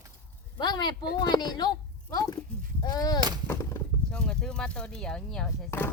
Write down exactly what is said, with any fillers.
เบิ่งแม่ปูให้นี่ลุกลุกเออช่วงก็ถือมาตัวเดียวเหี่ยวใช่ซะ